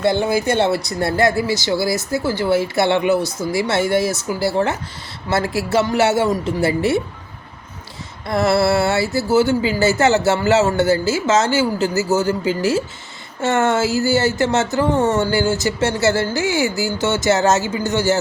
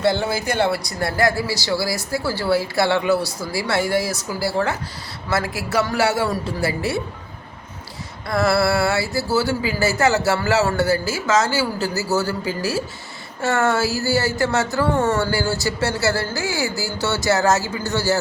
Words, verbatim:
బెల్లం అయితే ఇలా వచ్చిందండి. అదే మీరు షుగర్ వేస్తే కొంచెం వైట్ కలర్లో వస్తుంది. మైదా వేసుకుంటే కూడా మనకి గమ్ లాగా ఉంటుందండి. అయితే గోధుమ పిండి అయితే అలా గమ్లా ఉండదండి, బాగానే ఉంటుంది గోధుమ పిండి. ఇది అయితే మాత్రం నేను చెప్పాను కదండి, దీంతో రాగి పిండితో చేస్తాను.